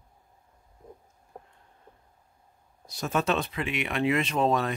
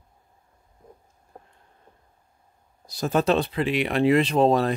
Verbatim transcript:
So I thought that was pretty unusual when I